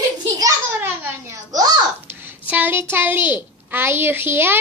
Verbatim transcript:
네가 돌아가냐고? 찰리, 찰리, are you here?